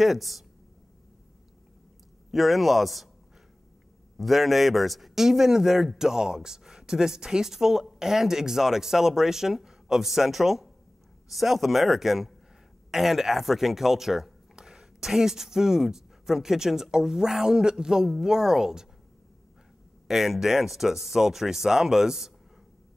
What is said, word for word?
kids, your in-laws, their neighbors, even their dogs, to this tasteful and exotic celebration of Central, South American, and African culture. Taste foods from kitchens around the world and dance to sultry sambas